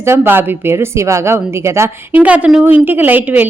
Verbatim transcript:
బాబీ పేరు శివగా ఉంది కదా. ఇంకా అతను ఇంటికి లైట్ వెళ్ళి